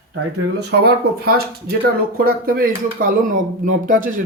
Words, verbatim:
Tight হয়ে গেলো। সবার ফার্স্ট যেটা লক্ষ্য রাখতে হবে, এই যে কালো নব নবটা আছে